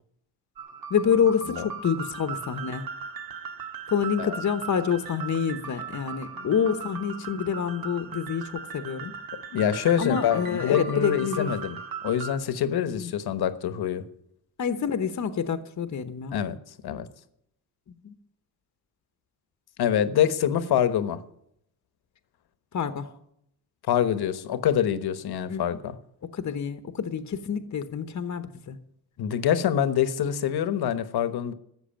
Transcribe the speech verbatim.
Ve böyle orası çok duygusal bir sahne. Sana link atacağım, sadece o sahneyi izle. Yani o sahne için bile ben bu diziyi çok seviyorum. Ya şöyle söyleyeyim, Ama ben e, Black evet Mirror'ı Black Mirror. izlemedim. O yüzden seçebiliriz istiyorsan Doctor Who'yu. Ha, izlemediysen okey, Doctor Who diyelim ya. Evet, evet. Evet, Dexter mı Fargo mu? Fargo. Fargo diyorsun. O kadar iyi diyorsun yani Hı. Fargo. O kadar iyi. O kadar iyi. Kesinlikle izle. Mükemmel bir dizi. De- Gerçekten ben Dexter'ı seviyorum da hani Fargo'nun